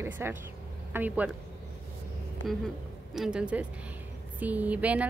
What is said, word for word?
regresar a mi pueblo. Uh-huh. Entonces, si ven